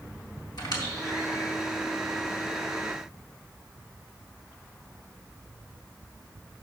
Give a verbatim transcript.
(no speech)